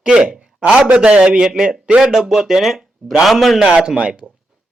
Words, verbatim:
કે આ બધા આવી એટલે તે ડબ્બો તેને બ્રાહ્મણના હાથમાં આપ્યો.